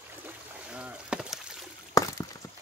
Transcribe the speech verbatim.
All right.